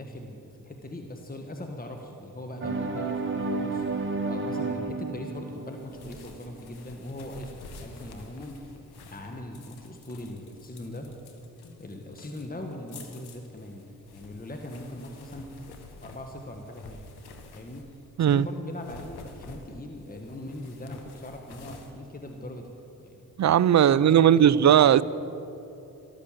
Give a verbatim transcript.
داخل في الحته دي، بس هو للاسف ما تعرفش يعني هو بقى ده او مثلا حته باريس برضه خد بالك ماتش باريس هو كان جدا، وهو اصلا عموما عامل ماتش اسطوري السيزون ده السيزون ده والماتش ده بالذات كمان، يعني لولا كان ممكن الماتش مثلا أربعة صفر ولا حاجه ثانيه فاهمني. بس برضه بيلعب عليه عشان تقيل، نونو مينديز ده انا ما كنتش اعرف ان هو كده بالدرجه دي يا عم. نونو مينديز ده